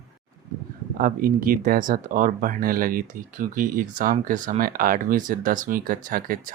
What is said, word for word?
अब इनकी दहशत और बढ़ने लगी थी, क्योंकि एग्ज़ाम के समय आठवीं से दसवीं कक्षा के